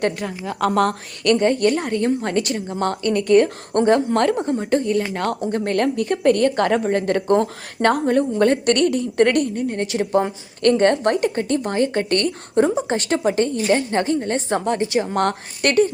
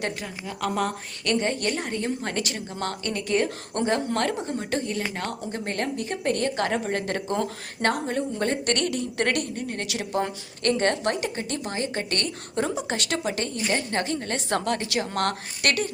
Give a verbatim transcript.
தடுறாங்க. அம்மா எங்கள் எல்லாரையும் மன்னிச்சிருங்கம்மா. இன்னைக்கு உங்கள் மருமக மட்டும் இல்லைன்னா உங்கள் மேலே மிகப்பெரிய கரை விழுந்திருக்கும். நாங்களும் உங்களை திருடி திருடின்னு நினச்சிருப்போம். எங்கள் வயிற்றை கட்டி வாயை கட்டி ரொம்ப கஷ்டப்பட்டு இந்த நகைங்களை சம்பாதிச்சோம்மா. திடீர்னு